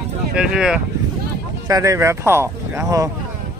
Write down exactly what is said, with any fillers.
这是在这边泡，然后